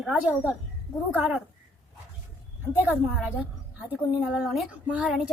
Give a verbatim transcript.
రాజు అవుతాడు, గురువు కారాడు. అంతేకాదు మహారాజా, అతి కొన్ని నెలల్లోనే మహారాణి